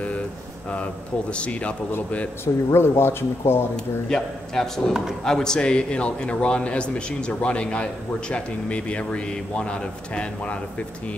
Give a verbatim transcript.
to uh, pull the seat up a little bit. So you're really watching the quality very. Yep, absolutely. I would say in a, in a run, as the machines are running, I, we're checking maybe every one out of ten, one out of fifteen.